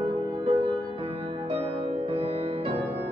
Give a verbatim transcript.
(no speech)